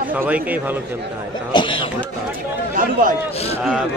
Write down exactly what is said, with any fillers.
সবাইকেই ভালো খেলতে হয়, তাহলে সফলতা হয়।